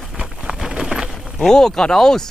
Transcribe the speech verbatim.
Oh, geradeaus.